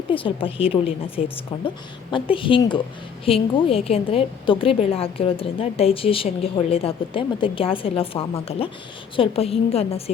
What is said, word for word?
ಸ್ವಲ್ಪ ಈರುಳ್ಳಿನ ಸೇರಿಸ್ಕೊಂಡು ಮತ್ತು ಹಿಂಗು ಹಿಂಗು ಏಕೆಂದರೆ ತೊಗರಿಬೇಳೆ ಹಾಕಿರೋದ್ರಿಂದ ಡೈಜೆಷನ್ಗೆ ಒಳ್ಳೆಯದಾಗುತ್ತೆ ಮತ್ತು ಗ್ಯಾಸ್ ಎಲ್ಲ ಫಾರ್ಮ್ ಆಗೋಲ್ಲ. ಸ್ವಲ್ಪ ಹಿಂಗನ್ನು